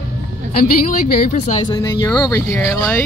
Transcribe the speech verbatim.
I'm being like very precise and then you're over here like